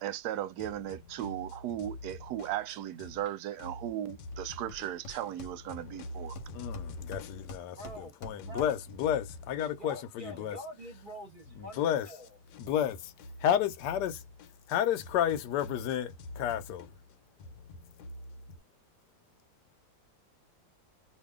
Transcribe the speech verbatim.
instead of giving it to who it who actually deserves it and who the scripture is telling you it's going to be for. Mm, gotcha. No, that's a good point. Bless, bless. I got a question for you, Bless. Bless, bless. How does how does how does Christ represent Passover?